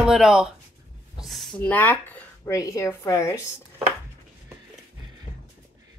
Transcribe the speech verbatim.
A little snack right here first.